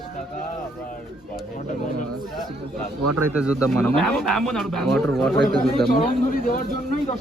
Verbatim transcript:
water అయితే చూద్దాం మనము వాటర్ వాటర్ అయితే చూద్దాము